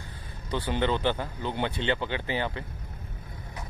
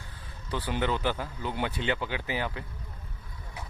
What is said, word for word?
तो सुंदर होता था। लोग मछलियाँ पकड़ते हैं यहाँ पे।